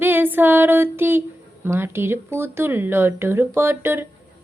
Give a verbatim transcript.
বেশ আরতি, মাটির পুতুল লটর পটর।